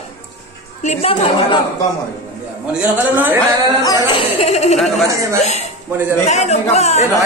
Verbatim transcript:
Lip balm হয় lip balm হয় মই নিজে লগালে নহয়